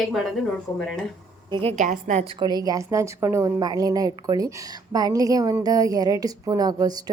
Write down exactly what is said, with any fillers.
ಹೇಗೆ ಮಾಡೋದು ನೋಡ್ಕೊಂಬರೋಣ. ಹೀಗೆ ಗ್ಯಾಸ್ನ ಹಚ್ಕೊಳ್ಳಿ. ಗ್ಯಾಸ್ನ ಹಚ್ಕೊಂಡು ಒಂದು ಬಾಣಲಿನ ಇಟ್ಕೊಳ್ಳಿ. ಬಾಣಲಿಗೆ ಒಂದು ಎರಡು ಸ್ಪೂನ್ ಆಗೋಷ್ಟು